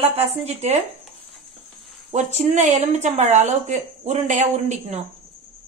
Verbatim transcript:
நல்லா பிசைஞ்சிட்டு ஒரு சின்ன எலுமிச்சம்பழ அளவுக்கு உருண்டையா உருண்டிக்கணும்.